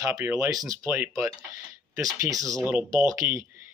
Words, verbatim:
top of your license plate, but this piece is a little bulky.